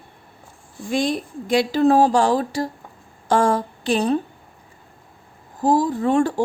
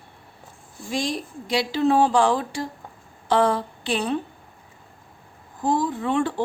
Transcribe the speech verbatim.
we get to know about a king who ruled